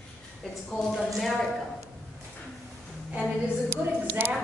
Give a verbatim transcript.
It's called America. And it is a good example